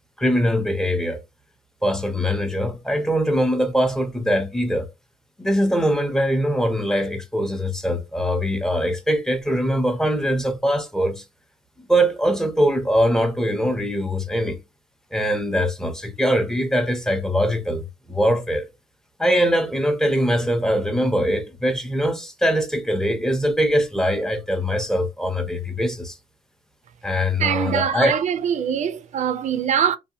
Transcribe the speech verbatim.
Criminal behavior. Password manager. I don't remember the password to that either. This is the moment where you know modern life exposes itself. Uh, we are expected to remember hundreds of passwords, but also told uh, not to you know reuse any. And that's not security. That is psychological warfare. I end up you know telling myself I'll remember it, which you know statistically is the biggest lie I tell myself on a daily basis. And And uh, the I irony is, uh, we laugh